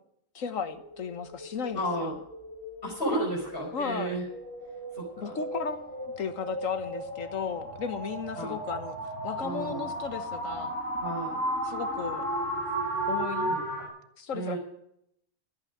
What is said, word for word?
気配と言いますか、しないんですよ。ああ、あ、そうなんですか。はい。へえ、そっか。ここからっていう形はあるんですけど、でもみんなすごくああの、若者のストレスがあ、あすごく多いストあ、レスがね。